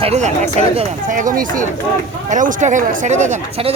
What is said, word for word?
সাইডে যান, এক সাইডে যান, এগো মিছিল, এরা উষ্টা খাইবে, সাইডে যান, সাইডে